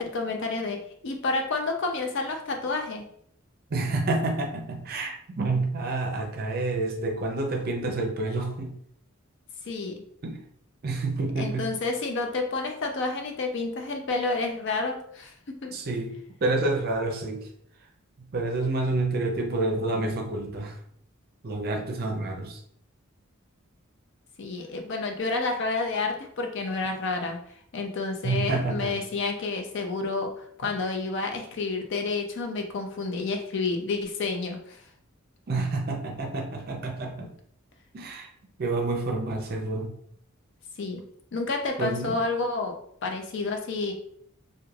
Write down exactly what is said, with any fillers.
el comentario de ¿y para cuándo comienzan los tatuajes? Acá, acá es ¿de cuándo te pintas el pelo? Sí, entonces si no te pones tatuaje ni te pintas el pelo, es raro. Sí, pero eso es raro, sí. Pero eso es más un estereotipo de toda mi facultad. Los de arte son raros. Sí, eh, bueno, yo era la rara de artes porque no era rara. Entonces me decían que seguro cuando iba a escribir derecho me confundí y escribí diseño. Que va muy formal, seguro. Sí, ¿nunca te Pero, pasó algo parecido así?